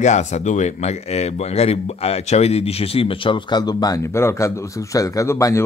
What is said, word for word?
casa dove magari ci avete dice sì ma c'ho lo scaldobagno, però il caldo, se succede il caldobagno